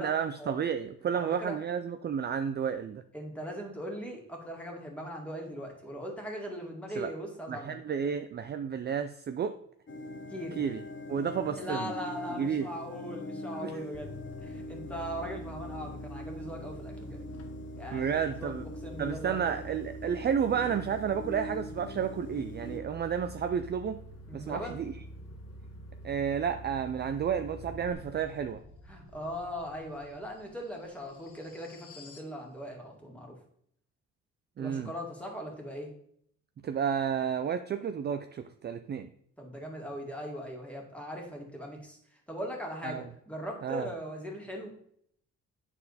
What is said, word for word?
ده مش طبيعي، كل ما بروح عند مينا لازم اكل من عند وائل ده. انت لازم تقول لي اكتر حاجه بتحبها من عند وائل دلوقتي، ولو قلت حاجه غير اللي في دماغي بص هزعل. بحب ايه؟ بحب اللي هي السجق كيري كيري واضافه بسطرمه. لا لا لا جديد. مش معقول مش معقول بجد. انت راجل فهمان قوي على فكره، انا عجبني ذوقك قوي في الاكل بجد يعني بجد. طب طب استنى، الحلو بقى انا مش عارف، انا باكل اي حاجه بس ما بعرفش باكل ايه يعني. هما دايما صحابي يطلبوا بس ما اعرفش دي ايه. آه لا من عند وائل برضه ساعات بيعمل فطاير حلوه. اه ايوه ايوه. لا النوتيلا يا باشا على طول كده كده، كيفك في النوتيلا عند وائل على طول معروف. تبقى شوكولاته صح ولا بتبقى ايه؟ بتبقى وايت شوكليت ودارك شوكليت الاثنين. طب ده جامد قوي دي. ايوه ايوه هي عارفها دي، بتبقى ميكس. طب اقول لك على حاجه، آه. جربت آه. وزير الحلو؟